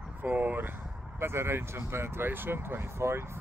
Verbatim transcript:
for Pleasure Range in penetration twenty-five.